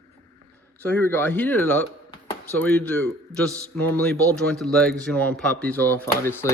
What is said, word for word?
So here we go. I heated it up. So what you do, just normally ball jointed legs, you don't want to pop these off, obviously.